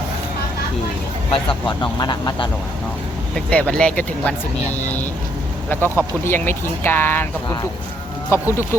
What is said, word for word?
ที่คอยซัพพอร์ตน้องมานะมาตลอดเนาะตั้งแต่วันแรกจนถึงวันสุดนี้แล้วก็ขอบคุณที่ยังไม่ทิ้งกันขอบคุณทุกขอบคุณทุก